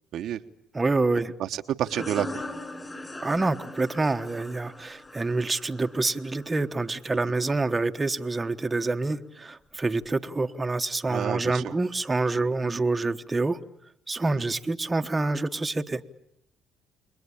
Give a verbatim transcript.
Vous voyez? Oui, oui, Ça oui. peut pas ça peut partir de là, quoi. Ah non, complètement. Il y a il y a il y a une multitude de possibilités, tandis qu'à la maison, en vérité, si vous invitez des amis, on fait vite le tour. Voilà, c'est soit on Ah, mange bien un sûr. bout, soit on joue on joue aux jeux vidéo, soit on discute, soit on fait un jeu de société.